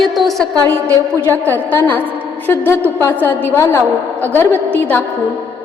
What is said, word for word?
तो सकाळी देवपूजा करतानाच शुद्ध तुपाचा दिवा लावून अगरबत्ती दाखवून